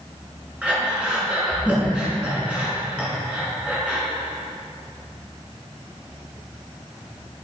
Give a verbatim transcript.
(no speech)